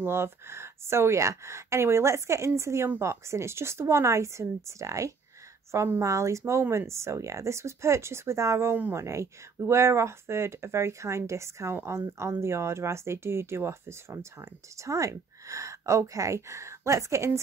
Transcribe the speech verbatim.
love. So yeah, anyway, let's get into the unboxing. It's just the one item today from Marley's Moments. So yeah, this was purchased with our own money. We were offered a very kind discount on on the order, as they do do offers from time to time. Okay, let's get into